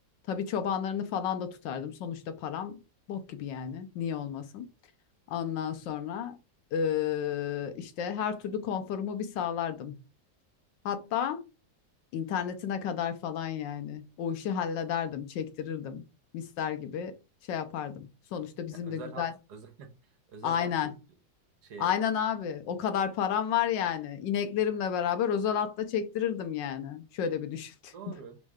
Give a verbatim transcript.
Tabii çobanlarını falan da tutardım. Sonuçta param bok gibi yani. Niye olmasın? Ondan sonra eee, işte her türlü konforumu bir sağlardım. Hatta internetine kadar falan yani. O işi hallederdim, çektirirdim. Mister gibi şey yapardım. Sonuçta Yani bizim de özel hat güzel. özel, özel hat Aynen. şeye Aynen abi. O kadar param var yani. İneklerimle beraber özel hatta çektirirdim yani. Şöyle bir düşündüm. doğru.